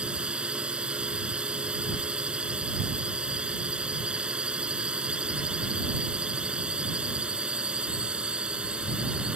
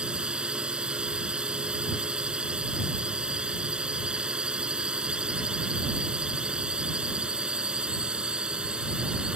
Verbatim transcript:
(no speech)